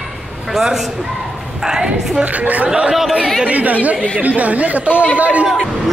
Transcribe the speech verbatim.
Mars. No, no, lidahnya, lidahnya ketelung tadi.